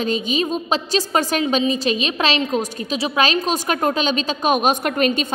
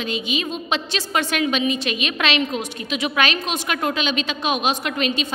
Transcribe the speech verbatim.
बनेगी वो पच्चीस परसेंट बननी चाहिए प्राइम कॉस्ट की। तो जो प्राइम कॉस्ट का टोटल अभी तक का होगा उसका ट्वेंटी